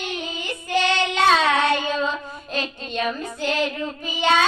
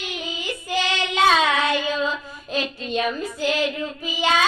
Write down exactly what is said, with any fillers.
दिल्ली से लायो, एटीएम से रुपया